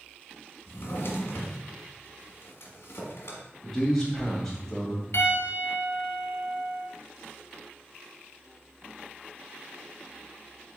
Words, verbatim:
Days passed without a...